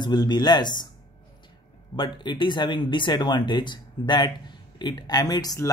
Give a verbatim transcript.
will be less, but it is having disadvantage that it emits